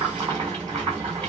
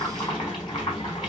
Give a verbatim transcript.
(no speech)